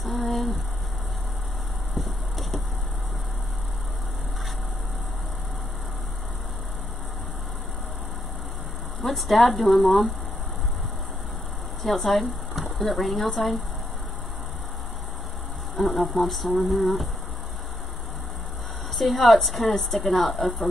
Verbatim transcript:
Um, what's Dad doing, Mom? Is he outside? Is it raining outside? I don't know if Mom's still in there or not. See how it's kind of sticking out from